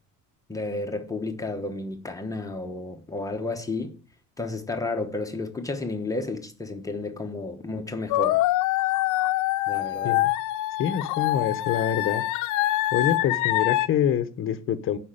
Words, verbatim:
de República Dominicana o, o algo así. Entonces está raro, pero si lo escuchas en inglés, el chiste se entiende como mucho mejor, la verdad. Sí, sí, es como eso, la verdad. Oye, pues mira que disfruté